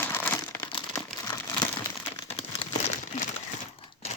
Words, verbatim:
(no speech)